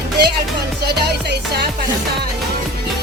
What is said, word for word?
Hindi, Alfonso daw, isa-isa para sa ano.